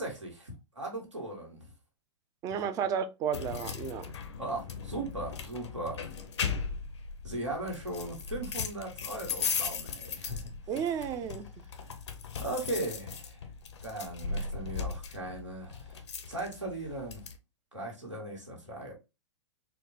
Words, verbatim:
Tatsächlich. Adduktoren. Ja, mein Vater ist Sportlehrer, ja. Ah, super, super. Sie haben schon fünfhundert Euro, Frau May. Yeah. Okay, dann möchten wir auch keine Zeit verlieren. Gleich zu der nächsten Frage.